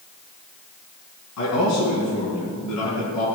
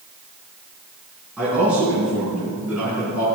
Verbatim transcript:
I also informed him that I had